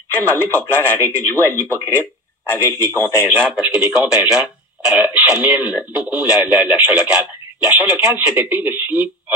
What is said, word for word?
À un moment donné, il va falloir arrêter de jouer à l'hypocrite avec les contingents, parce que les contingents, euh, ça mine beaucoup l'achat local. L'achat local cet été, là, si